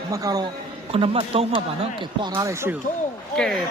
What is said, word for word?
မှတ်ကတော့ခုနှစ်မှတ်သုံးမှတ်ပါနော်ကဲပွာထားတဲ့ရှေ့ကိုကဲ